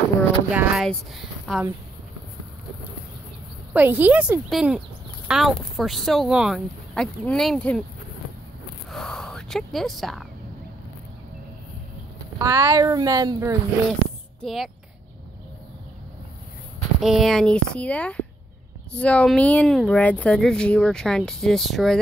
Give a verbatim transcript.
squirrel, guys. Um, wait, he hasn't been out for so long. I named him. Check this out. I remember this stick. And you see that? So me and Red Thunder G were trying to destroy that.